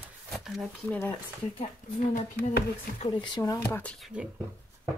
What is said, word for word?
un Happy Mail, si quelqu'un veut un Happy Mail avec cette collection là en particulier.